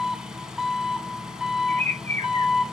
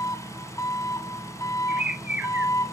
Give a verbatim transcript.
(no speech)